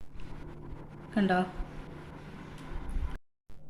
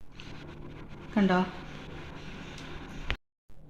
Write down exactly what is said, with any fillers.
കണ്ടോ?